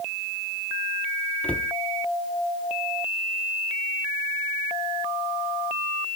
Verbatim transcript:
(no speech)